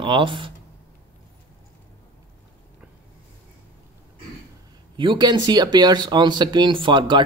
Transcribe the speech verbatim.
of, you can see appears on screen forgot